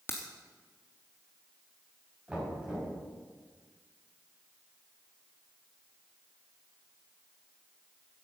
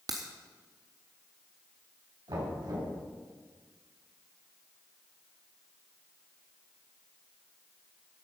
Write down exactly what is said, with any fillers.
(no speech)